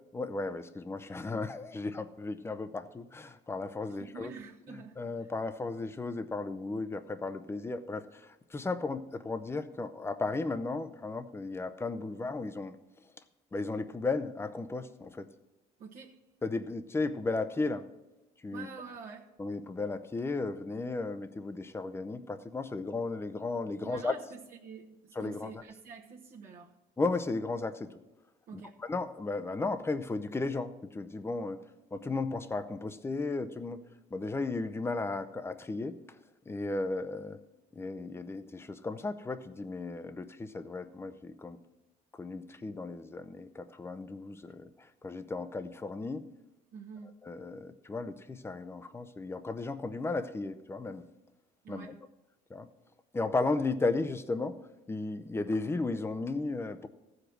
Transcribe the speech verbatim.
Ouais, ouais, ouais, excuse-moi, je suis un- j'ai un peu vécu un peu partout par la force des choses, Euh, par la force des choses et par le boulot et puis après par le plaisir. Bref, tout ça pour, pour dire qu'à Paris maintenant, par exemple, il y a plein de boulevards où ils ont, bah, ils ont les poubelles à compost en fait. Ok. T'as des, tu sais, les poubelles à pied là. Ouais, Tu, ouais, ouais, ouais. donc les poubelles à pied, euh, venez, euh, mettez vos déchets organiques, pratiquement sur les grands, les grands, les grands D'accord, est-ce que axes, c'est sur les grands c'est axes. assez accessible alors? Ouais, ouais, c'est les grands axes et tout. Ok. Donc maintenant, bah, maintenant, après, il faut éduquer les gens. Tu te dis, bon, euh, bon, tout le monde ne pense pas à composter. euh, Tout le monde... Bon, déjà, il y a eu du mal à, à trier. Et euh, et il y a des, des choses comme ça, tu vois. Tu te dis, mais le tri, ça devrait être. Moi, j'ai con- connu le tri dans les années quatre-vingt-douze, euh, quand j'étais en Californie. Mhm. Euh, tu vois, le tri, ça arrivait en France. Il y a encore des gens qui ont du mal à trier, tu vois, même. Même Ouais. maintenant, tu vois. Et en parlant de l'Italie, justement, il, il y a des villes où ils ont mis, euh, pour